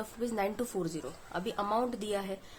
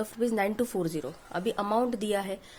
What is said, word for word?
Rupees nine to four zero. अभी amount दिया है